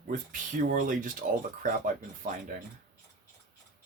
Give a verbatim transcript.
with purely just all the crap I've been finding.